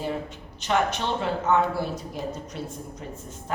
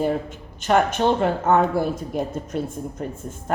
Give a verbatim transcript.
their ch- children are going to get the prince and princess